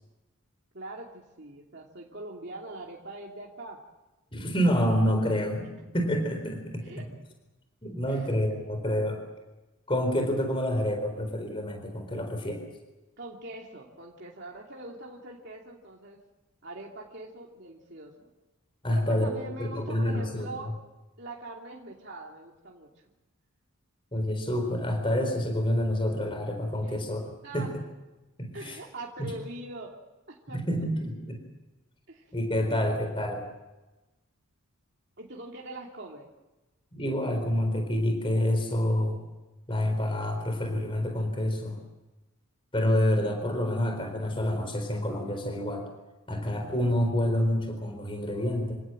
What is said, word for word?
Claro que sí, o sea, soy colombiana, la arepa es de acá. No, no creo. No creo, no creo. ¿Con qué tú te comes las arepas preferiblemente? ¿Con qué la prefieres? Con queso, con queso. La verdad es que me gusta mucho el queso, entonces arepa, queso, delicioso. Y Hasta pues yo también me te te gusta, por pones ejemplo, azúcar. la carne desmechada, me gusta mucho. Oye, súper. Hasta eso se comió de nosotros las arepas con queso. Ah, atrevido. ¿Y qué tal? ¿Qué tal? ¿Y tú con qué te las comes? Igual con mantequilla y queso, las empanadas preferiblemente con queso. Pero de verdad, por lo menos acá en Venezuela, no sé si en Colombia sea igual. Acá uno juega mucho con los ingredientes.